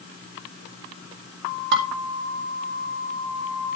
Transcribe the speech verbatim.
(no speech)